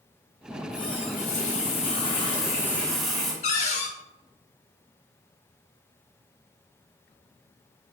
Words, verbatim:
(no speech)